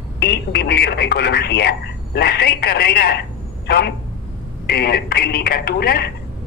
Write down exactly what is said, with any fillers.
y bibliotecología. Las seis carreras son eh, tecnicaturas